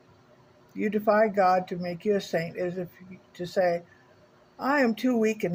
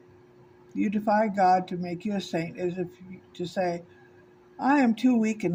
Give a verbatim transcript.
You defy God to make you a saint, as if to say, I am too weak and